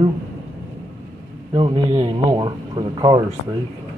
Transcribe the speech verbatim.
Don't need any more for the car's sake.